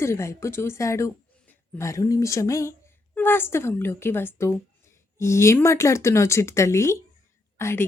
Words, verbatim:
కూతురి వైపు చూశాడు. మరు నిమిషమే వాస్తవంలోకి వస్తూ, ఏం మాట్లాడుతున్నావు చిట్టి తల్లి అడిగి